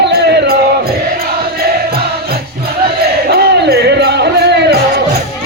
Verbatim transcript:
లేరా లేరా లక్ష్మణ లేరా లేరా లేరా